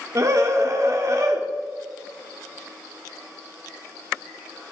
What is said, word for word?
(no speech)